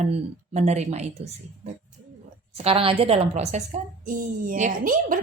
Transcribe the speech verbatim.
menerima itu sih. Betul. Sekarang aja dalam proses kan? Iya. Ya. Ini ber-